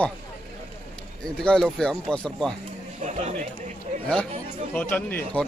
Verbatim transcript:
Intikai lo fiam pasar pa. Thotan ni. Ha? Thotan ni.